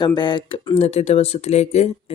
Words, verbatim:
Welcome back. ഇന്നത്തെ ദിവസത്തിലേക്ക്